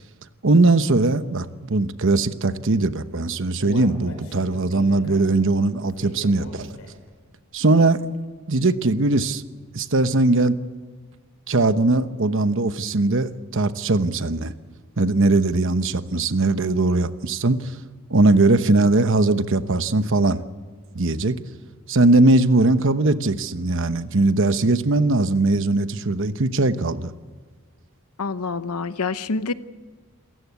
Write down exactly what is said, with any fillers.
Ondan sonra bak, bu klasik taktiğidir, bak ben size söyleyeyim. Bu, bu tarz adamlar böyle önce onun altyapısını yaparlar. Sonra diyecek ki Gülis, istersen gel kağıdını odamda, ofisimde tartışalım seninle. Nere- Nereleri yanlış yapmışsın, nereleri doğru yapmışsın. Ona göre finale hazırlık yaparsın falan diyecek. Sen de mecburen kabul edeceksin yani. Çünkü dersi geçmen lazım. Mezuniyeti şurada iki üç ay kaldı. Allah Allah. Ya şimdi